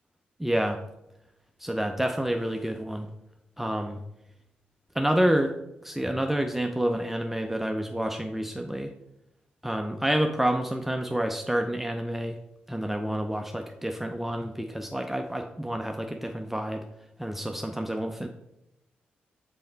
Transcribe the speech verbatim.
Yeah. So that definitely a really good one. Um, another see another example of an anime that I was watching recently. Um, I have a problem sometimes where I start an anime and then I want to watch like a different one because like I, I want to have like a different vibe. And so sometimes I won't fit.